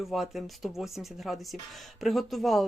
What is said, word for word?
сто вісімдесят градусів. Приготували